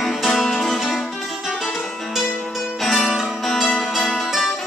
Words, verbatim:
(no speech)